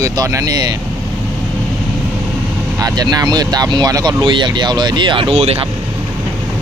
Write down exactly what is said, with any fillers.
คือตอนนั้นนี่อาจจะหน้ามืดตามัวแล้วก็ลุยอย่างเดียวเลยนี่ดูสิครับ